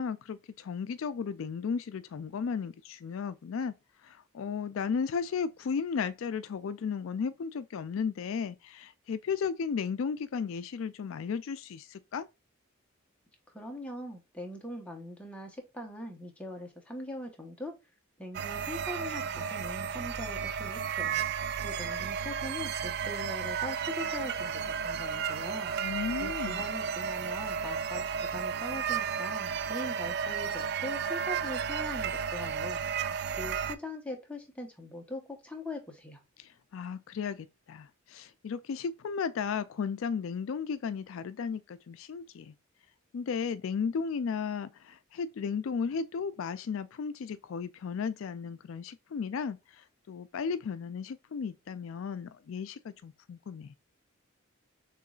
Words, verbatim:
아, 그렇게 정기적으로 냉동실을 점검하는 게 중요하구나. 어, 나는 사실 구입 날짜를 적어두는 건 해본 적이 없는데, 대표적인 냉동기간 예시를 좀 알려줄 수 있을까? 그럼요. 냉동 만두나 식빵은 이 개월에서 삼 개월 정도, 냉동 생선이나 고기는 삼 개월에서 육 개월, 또 냉동 채소는 육 개월에서 십이 개월 정도가 권장이고요. 이 음, 기간이 지나면 맛과 질감이 떨어지니까 구입 날짜를 놓고 신사분을 사용하는 게 좋아요. 또 포장지에 표시된 정보도 꼭 참고해 보세요. 아, 그래야겠다. 이렇게 식품마다 권장 냉동 기간이 다르다니까 좀 신기해. 근데 냉동이나 해도 냉동을 해도 맛이나 품질이 거의 변하지 않는 그런 식품이랑 또 빨리 변하는 식품이 있다면 예시가 좀 궁금해.